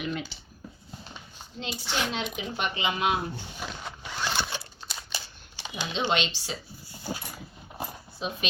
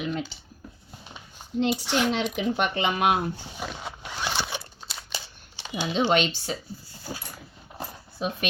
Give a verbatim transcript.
Helmet. Next என்ன இருக்குன்னு பார்க்கலாமா? இது வந்து வைப்ஸு. ஸோ